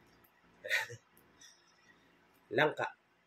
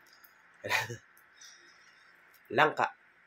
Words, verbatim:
Langka.